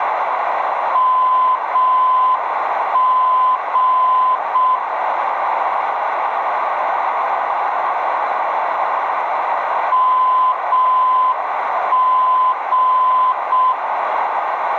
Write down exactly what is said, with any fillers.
(no speech)